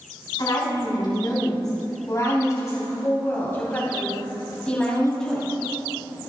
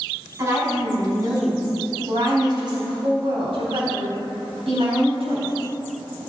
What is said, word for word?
I like movies and millions, where I make just a whole world to rub you, be my own toy.